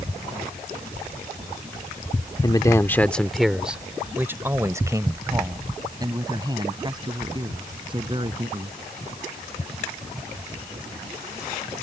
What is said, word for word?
And Madame shed some tears, which always came in tall, and with her hand pressed to her ear, said very faintly,